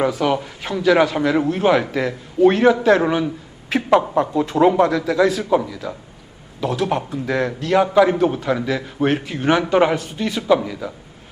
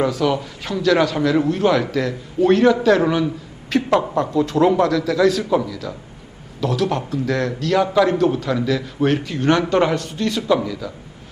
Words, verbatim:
그래서 형제나 자매를 위로할 때 오히려 때로는 핍박받고 조롱받을 때가 있을 겁니다. 너도 바쁜데 네 앞가림도 못하는데 왜 이렇게 유난떨어 할 수도 있을 겁니다.